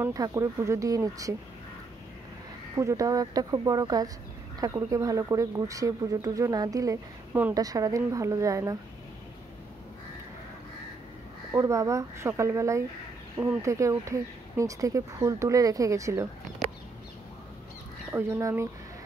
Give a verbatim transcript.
ঠাকুরের পুজো দিয়ে নিচ্ছে। পুজোটাও একটা খুব বড় কাজ, ঠাকুরকে ভালো করে গুছিয়ে পুজো টুজো না দিলে মনটা সারাদিন ভালো যায় না। ওর বাবা সকালবেলায় ঘুম থেকে উঠে নিচ থেকে ফুল তুলে রেখে গেছিলো, ওই জন্য আমি